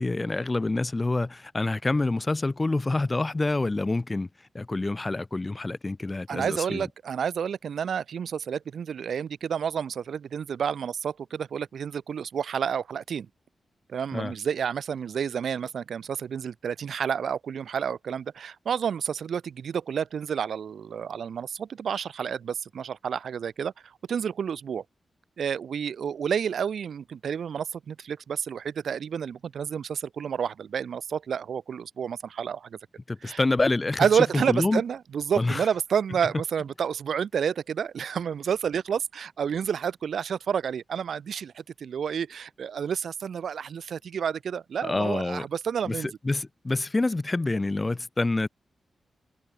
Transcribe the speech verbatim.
يعني أغلب الناس اللي هو أنا هاكمّل المسلسل كلّه في قعدة واحدة والّا ممكن كل يوم حلقة، كل يوم حلقتين كده أنا عايز هترزّق أقول فيهم؟ لك أنا عايز أقول لك إن أنا في مسلسلات بتنزل الأيام دي كده، معظم المسلسلات بتنزل بقى على المنصات وكده، باقول لك بتنزل كل أسبوع حلقة أو حلقتين. تمام، آه. مش زي يعني مثلًا مش زي زمان مثلًا كان المسلسل بينزل تلاتين حلقة بقى وكل يوم حلقة والكلام ده، معظم المسلسلات دلوقتي الجديدة كلّها بتنزل على ال على المنصات بتبقى عشر حلقات بس، اتناشر حلقة حاجة زي كده، وتنزل كل أسبوع. آآ وقليل أوي يمكن تقريبًا منصة نتفليكس بس الوحيدة تقريبًا اللي ممكن تنزّل المسلسل كلّه مرّة واحدة، الباقي المنصات لأ، هو كل أسبوع مثلًا حلقة أو حاجة زي كده. أنت بتستنى بقى للآخر عايز أقول لك إن تشوفهم أنا كلّهم باستنى والّا بالضبط، إن أنا باستنى مثلًا بتاع أسبوعين تلاتة كده لمّا المسلسل يخلص أو ينزل الحلقات كلّها عشان أتفرّج عليه، أنا ما عنديش الحتّة اللي هو إيه، أنا لسه هاستنى بقى الأحداث لسه هتيجي بعد كده، لأ، ما هو آه، باستنى لمّا بس ينزل. بس بس في ناس بتحب يعني اللي هو تستنى